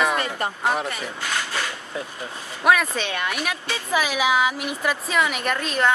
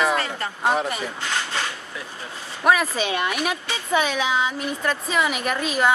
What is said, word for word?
Aspetta, ora okay. Sì. Buonasera, in attesa dell'amministrazione che arriva